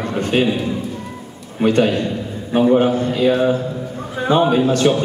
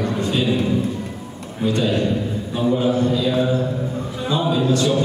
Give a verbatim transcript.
Le film, Muay Thai. Donc voilà, et euh, non, mais il m'a surpris.